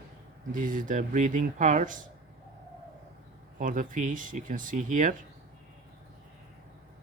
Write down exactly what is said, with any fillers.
This is the breathing parts for the fish, you can see here.